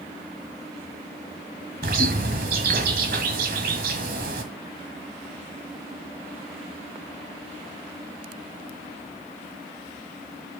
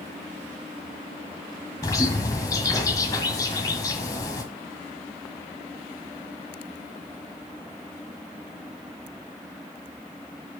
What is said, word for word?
(no speech)